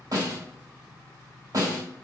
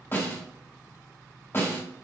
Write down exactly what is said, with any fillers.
(no speech)